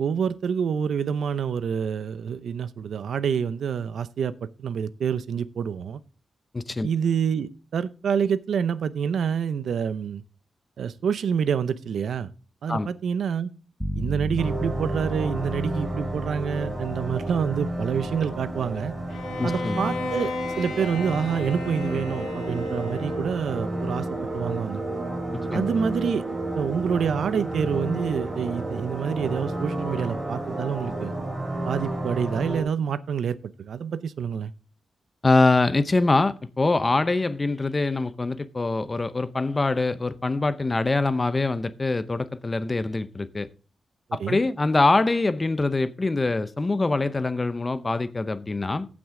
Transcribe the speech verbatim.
ஒவ்வொருத்தருக்கும் ஒவ்வொரு விதமான ஒரு என்ன சொல்றது? ஆடைய வந்து ஆசையா பட்டு நம்ம இத தேர்வு செஞ்சு போடுவோம். நிச்சயம். இது தற்காலிகத்தில என்ன பார்த்தீங்கன்னா, இந்த அ சோசியல் மீடியா வந்துடுச்சு இல்லையா? அதில ஆம். பார்த்தீங்கன்னா, இந்த நடிகர் இப்படி போடுறாரு, இந்த நடிகை இப்படி போடுறாங்க என்ற மாரிலாம் வந்து பல விஷயங்கள் காட்டுவாங்க. அத நிச்சயம். பார்த்து சில பேர் வந்து, ஆஹா! எனக்கும் இது வேணும் அப்படின்ற மாரி கூட ஒரு ஆசைப்பட்டு வாங்குவாங்க. அது நிச்சயமா. மாதிரி அ உங்களுடைய ஆடை தேர்வு வந்து இது இந்த மாதிரி ஏதாவது சோசியல் மீடியால பார்த்ததால உங்களுக்கு பாதிப்பு அடையுதா? இல்ல ஏதாவது மாற்றங்கள் ஏற்பட்டிருக்கா? அத பத்தி சொல்லுங்களேன். ஆ நிச்சயமா. இப்போ ஆடை அப்படின்றது நமக்கு வந்துட்டு இப்போ ஒரு ஒரு பண்பாடு, ஒரு பண்பாட்டின் அடையாளமாவே வந்துட்டு தொடக்கத்துல இருந்தே இருந்துகிட்டு இருக்கு. சரி. அப்படி அந்த ஆடை அப்படின்றது எப்படி இந்த சமூக வலைதளங்கள் மூலம் பாதிக்குது அப்படின்னா,